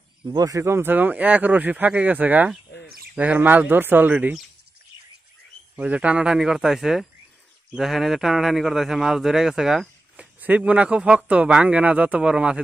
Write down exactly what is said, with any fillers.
বসি কমসে কম এক রশি ফাঁকে গেছে গা, দেখেন মাছ ধরছে অলরেডি। ওই যে টানাটানি করতেছে, দেখেন এই যে টানাটানি করতেছে, মাছ ধরে গেছে গা। ছিপ গুনা খুব শক্ত, ভাঙ্গে না যত বড় মাছ।